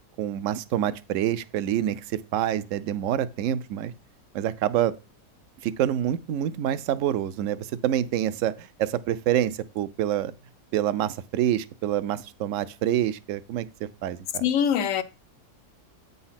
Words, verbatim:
com massa de tomate fresca ali, né, que você faz, né, demora tempo, mas mas acaba ficando muito, muito mais saboroso, né. Você também tem essa essa preferência por pela pela massa fresca, pela massa de tomate fresca? Como é que você faz em casa? Sim, é